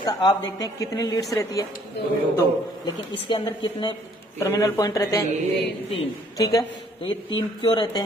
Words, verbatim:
तो आप देखते हैं कितनी लीड्स रहती है, दो, लेकिन इसके अंदर कितने टर्मिनल पॉइंट रहते हैं, तीन। ठीक है, तो ये तीन क्यों रहते हैं?